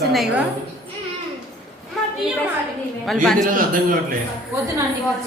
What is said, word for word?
చిన్నయ్యో వాళ్ళు